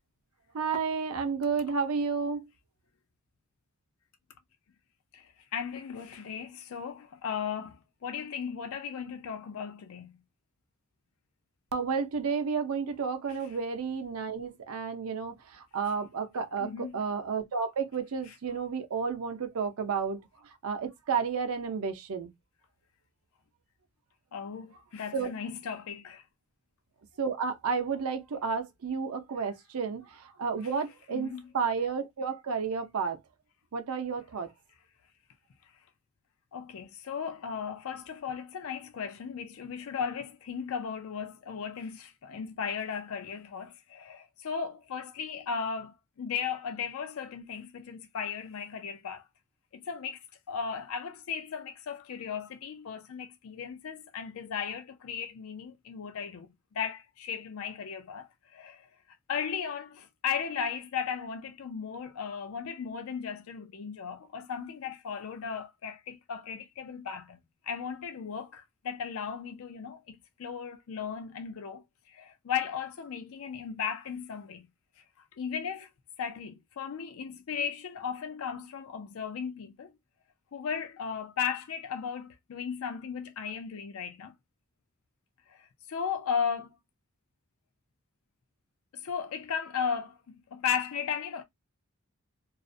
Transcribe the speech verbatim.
Hi, I'm good. How are you? I'm doing good today. So, uh, what do you think? What are we going to talk about today? Uh, well, today we are going to talk on a very nice and you know uh, a, co- a, co- Mm-hmm. uh, a topic which is you know we all want to talk about. Uh, it's career and ambition. Oh, that's a So, nice topic. so I, I would like to ask you a question. Uh, what Mm-hmm. inspired your career path? What are your thoughts? Okay, so uh, first of all, it's a nice question which we should always think about was what ins- inspired our career thoughts. So, firstly, uh, there there were certain things which inspired my career path. It's a mixed, uh, I would say, it's a mix of curiosity, personal experiences, and desire to create meaning in what I do that shaped my career path. Early on, I realized that I wanted to more uh, wanted more than just a routine job or something that followed a practic- a predictable pattern. I wanted work that allow me to you know explore, learn, and grow, while also making an impact in some way, even if subtly. For me, inspiration often comes from observing people who were uh, passionate about doing something which I am doing right now. So. Uh, so it comes uh, passionate and you know